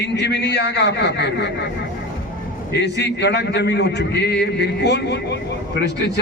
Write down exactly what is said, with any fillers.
Inch भी नहीं जाएगा आपका पेड़ में। ऐसी कड़क जमीन हो चुकी है ये, बिल्कुल प्रेस्टीज